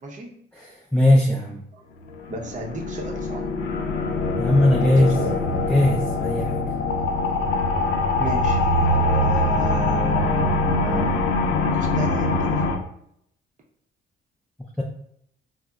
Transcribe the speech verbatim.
ماشي. ماشي يا عم. بس هديك سؤال صعب. يا عم انا جاهز. جاهز في اي حاجة. ماشي. آه، مخترع التليفون. مختلف.